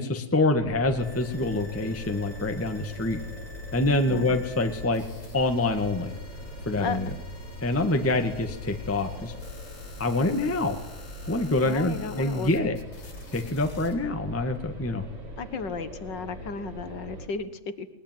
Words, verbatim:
It's a store that has a physical location, like right down the street. And then the website's like online only for that uh, area. And I'm the guy that gets ticked off because I want it now. I want to go down there and, and get it. Pick it up right now. Not have to, you know. I can relate to that. I kind of have that attitude too.